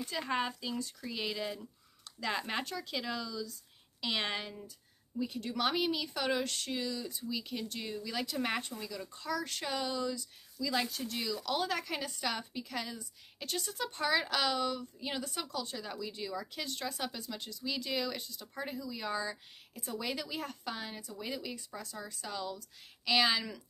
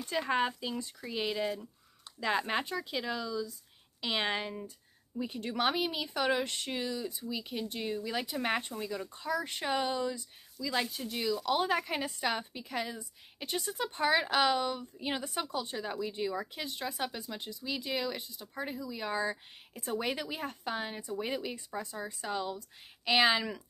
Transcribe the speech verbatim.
to have things created that match our kiddos, and we can do mommy and me photo shoots. We can do, we like to match when we go to car shows. We like to do all of that kind of stuff because it just, it's a part of, you know, the subculture that we do. Our kids dress up as much as we do. It's just a part of who we are. It's a way that we have fun. It's a way that we express ourselves. And